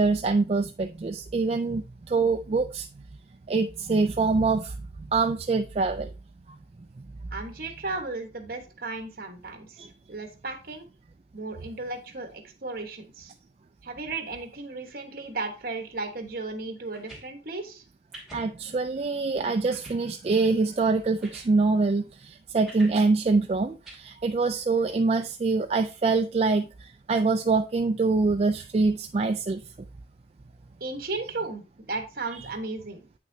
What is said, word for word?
and perspectives. Even though books, it's a form of armchair travel. Armchair travel is the best kind sometimes. Less packing, more intellectual explorations. Have you read anything recently that felt like a journey to a different place? Actually, I just finished a historical fiction novel set in ancient Rome. It was so immersive, I felt like I was walking to the streets myself. Ancient Rome. That sounds amazing.